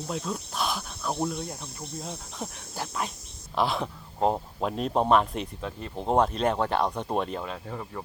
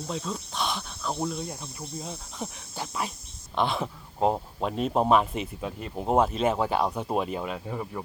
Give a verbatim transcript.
ไปเพิ่มเอาเลยอย่าทำชมเยอะจัดไปอ่ะก็วันนี้ประมาณสี่สิบนาทีผมก็ว่าที่แรกว่าจะเอาสักตัวเดียวนะท่านผู้ชม